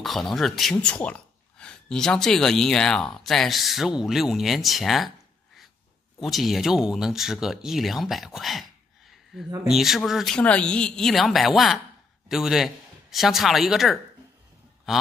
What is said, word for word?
可能是听错了。你像这个银元啊，在十五六年前，估计也就能值个一两百块。你是不是听着一一两百万，对不对？相差了一个字儿。